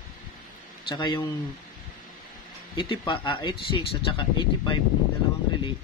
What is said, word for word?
Tsaka yung eighty-six at saka eighty-five, yung dalawang relay